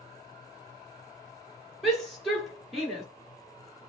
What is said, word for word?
Mister Penis.